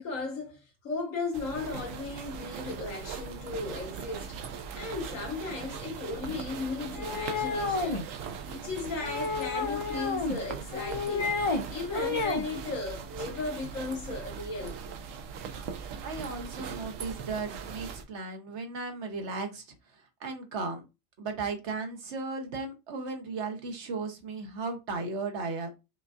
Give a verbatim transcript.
because hope does not always need action to exist, and sometimes it only needs imagination, which is why planning feels uh, exciting even when it uh, never becomes uh, real. I also notice that weeks plan when I'm relaxed and calm, but I cancel them when reality shows me how tired I am.